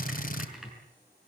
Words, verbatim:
(no speech)